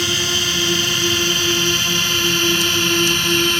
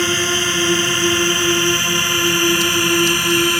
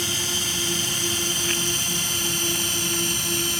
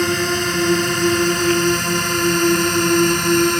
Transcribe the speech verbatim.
(no speech)